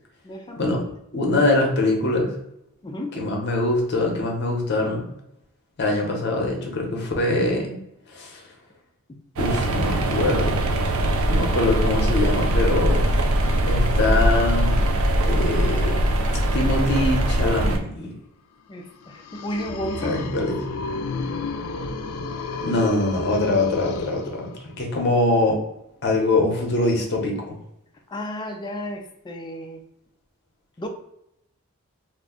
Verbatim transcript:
Bueno, una de las películas Ujú. que más me gustó, que más me gustaron el año pasado, de hecho, creo que fue, uf, no me acuerdo, no me acuerdo cómo se llama, pero está eh, Timothy Chalamet. Este, Willy Wonka. ¿Sabes cuál es? No, no, no, no, otra, otra, otra, otra, otra. Que es como algo, un futuro distópico. Ah, ya, este. Dup.